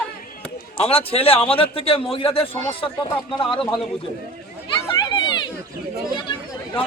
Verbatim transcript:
আমরা ছেলে, আমাদের থেকে মহিলাদের সমস্যার কথা আপনারা আরো ভালো বুঝেন।